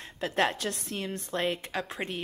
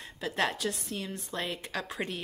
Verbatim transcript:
but that just seems like a pretty